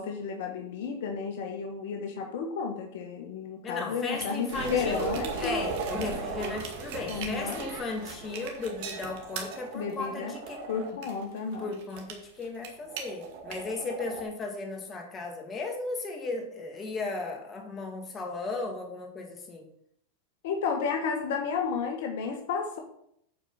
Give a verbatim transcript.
de levar bebida, né, já ia, eu ia deixar por conta, que no caso... Não, festa infantil, é, tudo bem, festa infantil, bebida alcoólica é por bebida conta de quem... Por conta, não. Por conta de quem vai fazer. Mas aí você pensou em fazer na sua casa mesmo, ou você ia, ia arrumar um salão, alguma coisa assim? Então, tem a casa da minha mãe, que é bem espaçosa.